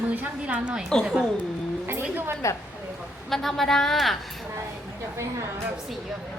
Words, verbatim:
มือช่างที่ร้านหน่อยโอ้โหอันนี้คือมันแบบมันธรรมดาอย่าไปหาแบบสีแบบ